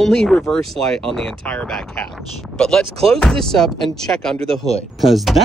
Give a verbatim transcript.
Only reverse light on the entire back couch. But let's close this up and check under the hood, because that